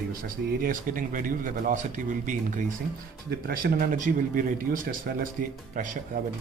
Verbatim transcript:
As the area is getting reduced, the velocity will be increasing. So the pressure and energy will be reduced, as well as the pressure, uh,